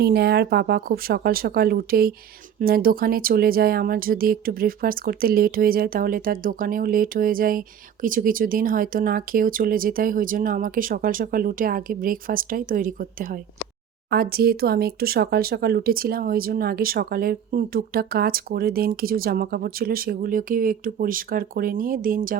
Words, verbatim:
নেহার পাপা খুব সকাল সকাল উঠেই দোকানে চলে যায়। আমার যদি একটু ব্রেকফাস্ট করতে লেট হয়ে যায় তাহলে তার দোকানেও লেট হয়ে যায়, কিছু কিছু দিন হয়তো না খেয়েও চলে যেতে হয়। ওই জন্য আমাকে সকাল সকাল উঠে আগে ব্রেকফাস্টটাই তৈরি করতে হয়। আজ যেহেতু আমি একটু সকাল সকাল উঠেছিলাম ওই জন্য আগে সকালের টুকটাক কাজ করে দেন কিছু জামা কাপড় ছিল সেগুলোকেও একটু পরিষ্কার করে নিয়ে দেন